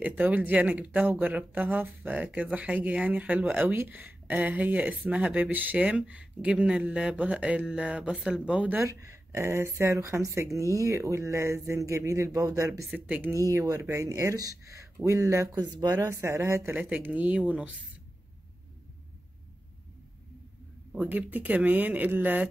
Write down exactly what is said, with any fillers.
التوابل دي انا جبتها وجربتها في كذا حاجة يعني حلوة قوي. آه هي اسمها باب الشام. جبنا البصل بودر آه سعره خمسة جنيه، والزنجبيل البودر بستة جنيه واربعين قرش، والكزبرة سعرها تلاتة جنيه ونص. وجبت كمان